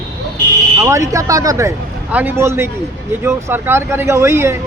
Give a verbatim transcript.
हमारी क्या ताकत है आगे बोलने की? ये जो सरकार करेगा वही है।